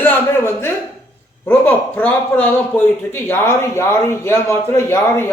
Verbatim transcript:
எல்லாமே வந்து ரொம்ப ப்ராப்பராக தான் போயிட்டு இருக்கு. யாரும் யாரையும் ஏமாத்தல, யாரும்